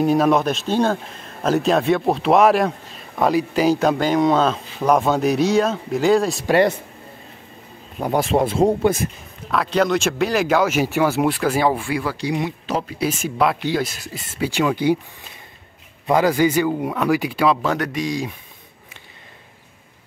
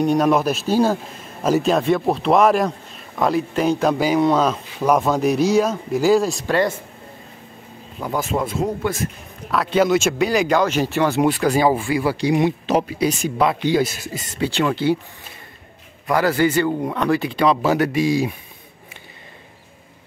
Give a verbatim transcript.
Na Nordestina, ali tem a via portuária, ali tem também uma lavanderia, beleza? Express, lavar suas roupas. Aqui a noite é bem legal, gente, tem umas músicas em ao vivo aqui, muito top. Esse bar aqui, ó, esse, esse espetinho aqui, várias vezes eu, à noite aqui tem uma banda de